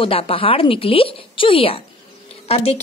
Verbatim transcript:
पहाड़ निकली चूहिया। अब देखिए